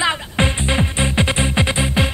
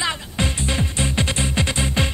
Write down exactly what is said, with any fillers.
louder.